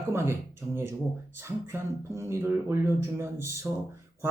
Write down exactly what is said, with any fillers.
깔끔하게 정리해주고 상쾌한 풍미를 올려주면서